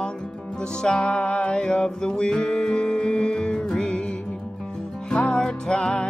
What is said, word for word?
The sigh of the weary, hard time.